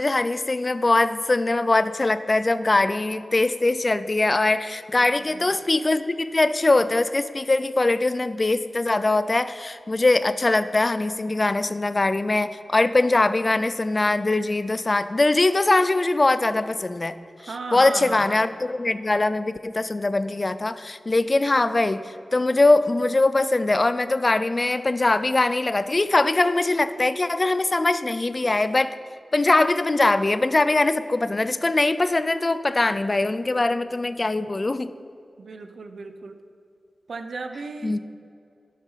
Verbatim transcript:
हनी सिंह में बहुत सुनने में बहुत अच्छा लगता है जब गाड़ी तेज तेज चलती है, और गाड़ी के तो स्पीकर्स भी कितने अच्छे होते हैं, उसके स्पीकर की क्वालिटी, उसमें बेस इतना ज़्यादा होता है। मुझे अच्छा लगता है हनी सिंह के गाने सुनना गाड़ी में, और पंजाबी गाने सुनना, दिलजीत दोसांझ दिलजीत दोसांझ भी मुझे बहुत ज़्यादा पसंद है। हाँ बहुत अच्छे हाँ। गाने हैं, और तो मेट गाला में भी कितना सुंदर बन के गया था। लेकिन हाँ वही, तो मुझे वो मुझे वो पसंद है, और मैं तो गाड़ी में पंजाबी गाने ही लगाती हूँ। कभी कभी मुझे लगता है कि अगर हमें समझ नहीं भी आए, बट पंजाबी तो पंजाबी है, पंजाबी गाने सबको पसंद है, जिसको नहीं पसंद है तो पता नहीं भाई, उनके बारे में तो मैं क्या ही बोलूँ। बिल्कुल बिल्कुल। पंजाबी